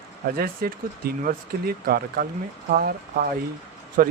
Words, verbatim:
अजय सेठ को तीन वर्ष के लिए कार्यकाल में आर आई सॉरी